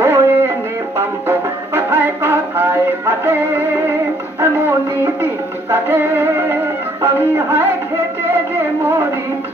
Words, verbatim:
ওই নে পাম্প কথায় কথায় ফাটে এমনই দিন কাটে আমি হায় খেটে যে মরি